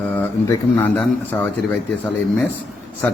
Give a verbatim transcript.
இன்றைக்கும் நான் தான் சாவச்சேரி வைத்தியசாலை எம்எஸ்